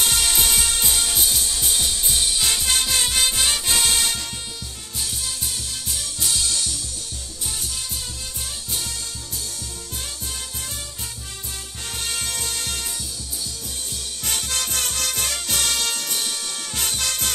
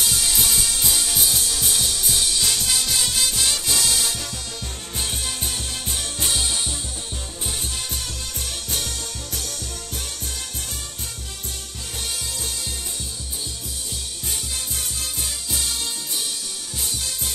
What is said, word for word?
(no speech)